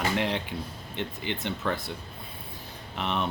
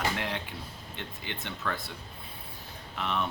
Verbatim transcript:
my neck, and it's it's impressive. Um,